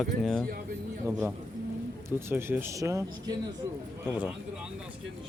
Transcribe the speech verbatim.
Tak, nie? Dobra. Tu coś jeszcze? Dobra.